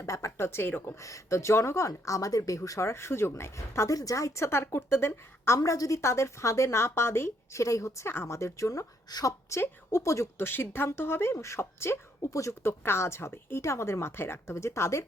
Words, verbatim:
ব্যাপারটা হচ্ছে এরকম। তো জনগণ আমাদের বেহুশ হওয়ার সুযোগ নাই, তাদের যা ইচ্ছা তার করতে দেন। আমরা যদি তাদের ফাঁদে না পা দিই সেটাই হচ্ছে আমাদের জন্য সবচেয়ে উপযুক্ত সিদ্ধান্ত হবে এবং সবচেয়ে উপযুক্ত কাজ হবে। এইটা আমাদের মাথায় রাখতে হবে যে তাদের